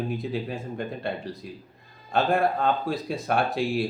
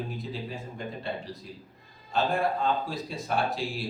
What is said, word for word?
नीचे देख रहे हैं, इसे हम कहते हैं टाइटल सील। अगर आपको इसके साथ चाहिए